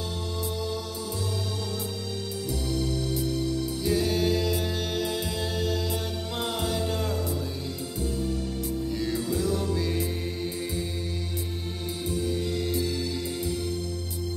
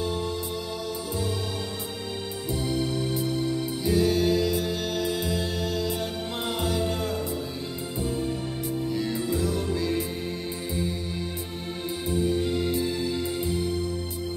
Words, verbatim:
Yet, my darling, you will be